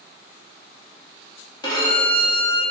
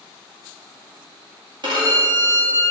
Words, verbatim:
(no speech)